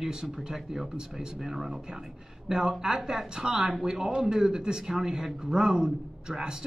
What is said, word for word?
use and protect the open space of Anne Arundel County. Now, at that time, we all knew that this county had grown drastically.